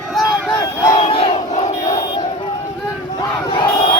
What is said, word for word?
Let's go!